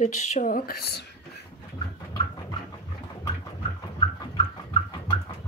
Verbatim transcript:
Good strokes.